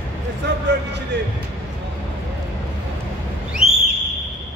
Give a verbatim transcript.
Hesap dört ikili.